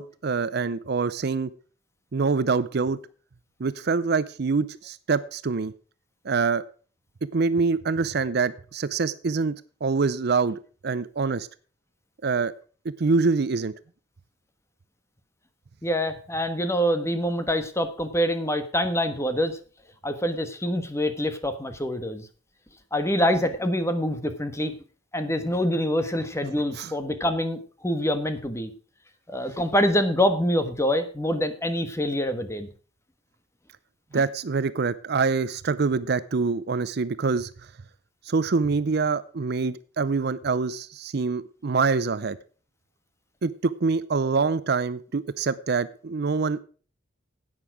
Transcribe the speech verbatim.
uh, and or saying no without guilt, which felt like huge steps to me. Uh, it made me understand that success isn't always loud and honest. Uh, it usually isn't. Yeah, and you know, the moment I stopped comparing my timeline to others, I felt this huge weight lift off my shoulders. I realized that everyone moves differently, and there's no universal schedule for becoming who we are meant to be. Uh, comparison robbed me of joy more than any failure ever did. That's very correct. I struggle with that too, honestly, because social media made everyone else seem miles ahead. It took me a long time to accept that no one